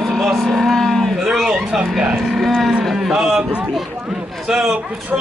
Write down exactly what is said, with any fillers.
muscle. So they're little tough guys. Um, so patrol.